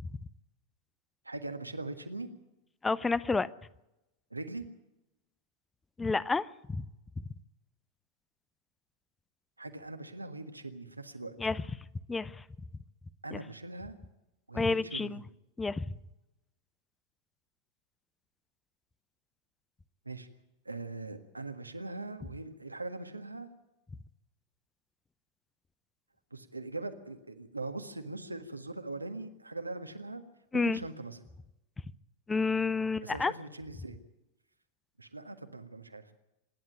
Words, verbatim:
حاجه انا بشيلها وهي تشيلني او في نفس الوقت؟ رجلي. لا. حاجه انا بشيلها وهي بتشيلني في نفس الوقت. يس يس انا يس بشيلها وهي بتشيلني. يس ماشي. آه انا بشيلها وهي الحاجه اللي انا بشيلها. بص الاجابه لو هبص النص في الزور الاولاني الحاجه اللي انا بشيلها الشنطه مثلا. امم لا. بتشيل ازاي؟ مش لا. طب مش عارف.